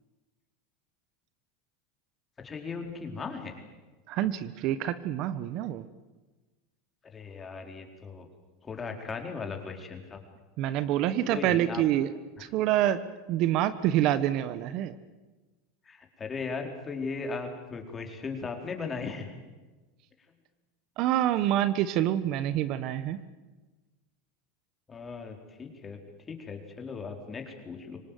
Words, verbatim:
अच्छा, ये उनकी माँ है? हाँ जी, रेखा की माँ हुई ना वो। अरे यार, ये तो थोड़ा अटकाने वाला क्वेश्चन था। मैंने बोला ही था कोई पहले नहीं कि आप। थोड़ा दिमाग तो हिला देने वाला है। अरे यार, तो ये आप क्वेश्चंस आपने बनाए हैं? हाँ, मान के चलो मैंने ही बनाए हैं। आ, ठीक है, ठीक है, चलो आप नेक्स्ट पूछ लो।